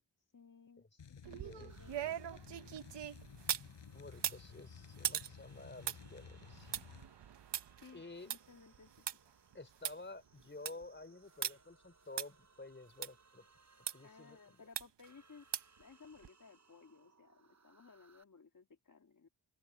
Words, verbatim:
Cielo, chiquichi. Amorita, es una chama a los piedras. Y estaba yo, ay, me acordé cuál saltó Popeyes, bueno, pero Popeyes sí. Ah, pero Popeyes es, es hamburguesa de pollo, o sea, estamos hablando de hamburguesas de carne, ¿no?